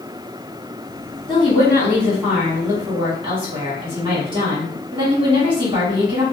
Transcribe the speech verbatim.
Though he would not leave the farm and look for work elsewhere, as he might have done, then he would never see Barbie again.